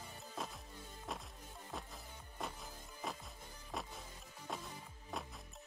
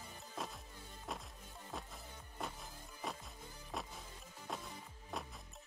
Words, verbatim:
(no speech)